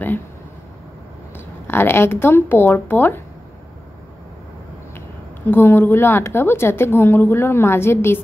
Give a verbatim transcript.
আর একদম পর পর ঘুঙুরগুলো আটকাবো যাতে ঘুঙুরগুলোর মাঝের ডিস